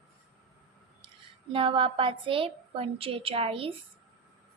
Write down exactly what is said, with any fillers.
नवा पाचे पंचेचाळीस